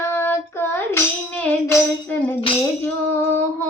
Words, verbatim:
કરીને દર્શન દેજો